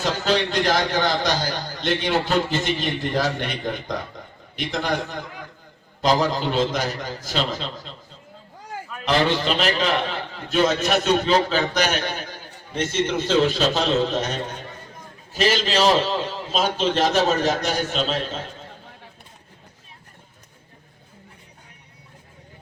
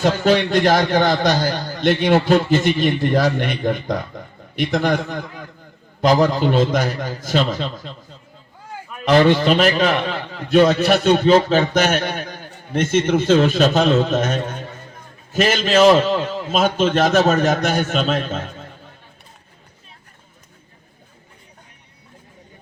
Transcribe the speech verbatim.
सबको इंतजार कराता है, लेकिन वो खुद किसी की इंतजार नहीं करता। इतना पावरफुल होता है समय, और उस समय का जो अच्छा से उपयोग करता है निश्चित रूप से वो सफल होता है। खेल में और महत्व तो ज्यादा बढ़ जाता है समय का।